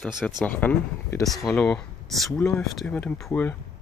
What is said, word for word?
das jetzt noch an, wie das Rollo zuläuft über dem Pool.